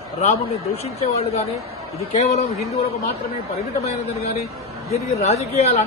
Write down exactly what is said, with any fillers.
రాముడిని దూషించే వాళ్ళు కానీ ఇది కేవలం హిందువులకు మాత్రమే పరిమితమైనదని కానీ దీనికి రాజకీయాలు